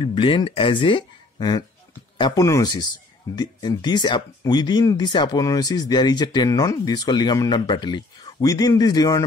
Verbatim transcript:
blend as a uh, aponeurosis. The, this within this aponeurosis there is a tendon. This is called ligamentum patelli. Within this ligamentum